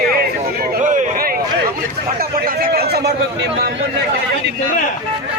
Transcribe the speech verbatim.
ಕೆಲಸ ಮಾಡ್ಬೇಕು ನಿಮ್ಮ ಅಮ್ಮನ್ನ